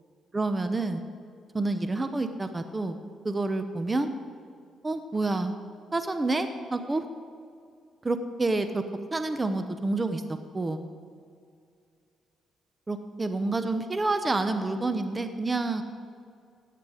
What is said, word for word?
그러면은 저는 일을 하고 있다가도 그거를 보면 '어 뭐야 사줬네?' 하고 그렇게 덜컥 사는 경우도 종종 있었고 그렇게 뭔가 좀 필요하지 않은 물건인데 그냥